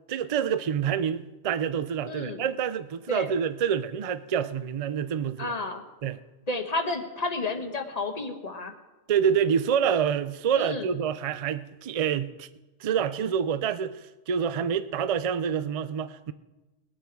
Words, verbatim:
这个这是个品牌名，大家都知道，对不对？但但是不知道这个这个人他叫什么名字，那真不知道。啊，对对，他的他的原名叫陶碧华。对对对，你说了说了，就是说还还呃知道听说过，但是就是说还没达到像这个什么什么